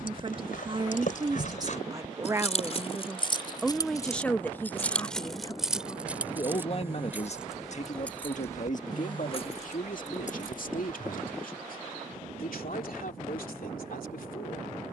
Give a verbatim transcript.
in front of the fire and pleased himself by growling a little, only to show that he was happy and comfortable. The old line managers taking up photoplays begin by making curious miniatures of stage presentations. They try to have most things as before,